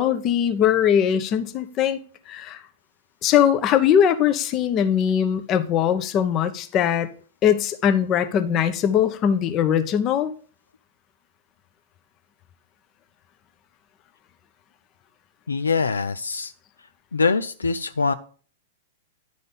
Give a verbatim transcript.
all the variations, I think. So, have you ever seen a meme evolve so much that it's unrecognizable from the original? Yes, there's this one.